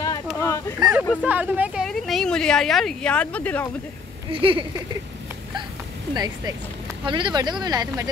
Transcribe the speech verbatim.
मुझे गुस्सा आ रहा था, मैं कह रही थी नहीं मुझे यार यार याद मत दिलाओ मुझे। Nice nice. हमने तो बर्थडे को भी लाया था।